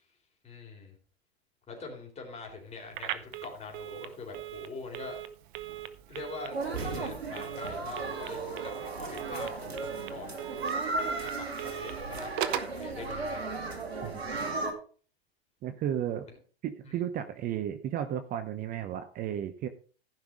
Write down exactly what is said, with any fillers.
อืมแล้วจนจนมาถึงเนี่ยเนี่ยเป็นชุดเกาะนาโนก็คือแบบโอ้โหนี่ก็เรียกว่ามาไกลมากก็คือพี่พี่รู้จักเอพี่ชอบตัวละครตัวนี้ไหมวะเอพี่